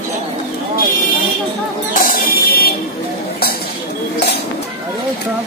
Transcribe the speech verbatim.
अरे